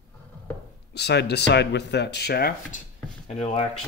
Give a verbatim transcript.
side to side with that shaft, and it'll actually